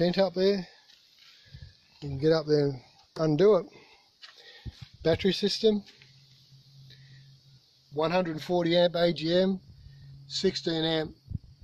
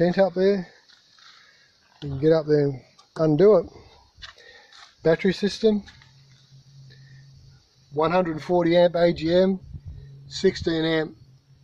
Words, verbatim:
Can't help it. You can get out there and undo it. Battery system, one hundred forty amp A G M, sixteen amp